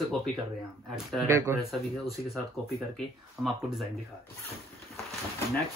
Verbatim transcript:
से कॉपी कर रहे हैं हम, एक्टर एक्ट्रेस सभी उसी के साथ कॉपी करके हम आपको डिजाइन दिखा रहे हैं। नेक्स्ट